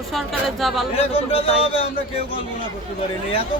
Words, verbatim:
সরকারের যা ভালো মতো করবে তাই। আমরা কেউ কল্পনা করতে পারিনি এত